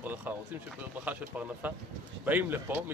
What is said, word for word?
ברכה, רוצים ברכה של פרנסה, באים לפה,